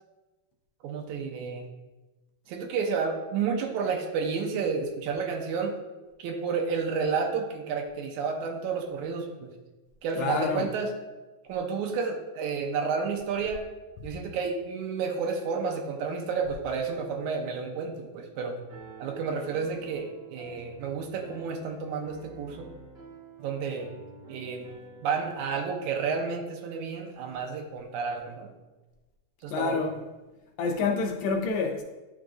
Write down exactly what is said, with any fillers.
¿cómo te diré? Siento que se va mucho por la experiencia de escuchar la canción que por el relato que caracterizaba tanto a los corridos, pues, que al final de cuentas, como tú buscas eh, narrar una historia, yo siento que hay mejores formas de contar una historia, pues para eso mejor me, me leo un cuento, pues, pero a lo que me refiero es de que eh, me gusta cómo están tomando este curso, donde eh, van a algo que realmente suene bien, a más de contar algo, ¿no? Entonces, claro, no... es que antes creo que